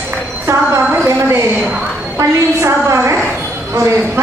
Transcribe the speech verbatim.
சார்பாக எமது பள்ளியின் சார்பாக ஒரு